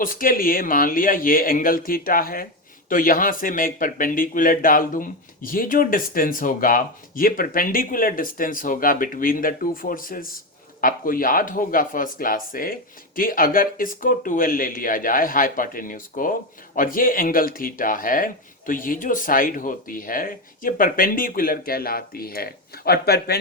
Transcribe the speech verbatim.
उसके लिए मान लिया ये एंगल थीटा है, तो यहाँ से मैं एक परपेंडिकुलर डाल दूं। ये जो डिस्टेंस होगा ये परपेंडिकुलर डिस्टेंस होगा बिटवीन द टू फोर्सेस। आपको याद होगा फर्स्ट क्लास से कि अगर इसको टू एल ले लिया जाए हाइपोटेन्यूज को और ये एंगल थीटा है, तो ये जो साइड होती है ये परपेंडिकुलर कहलाती है। और परपेंडिकुलर